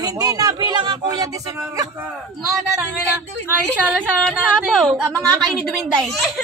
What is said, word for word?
Hindi nabilang ang kuya disip. Mga natin kahit sala-sala natin. Mga kainin duminday.